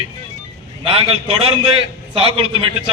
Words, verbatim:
நாங்கள் தொடர்ந்து சாக்குறுத்து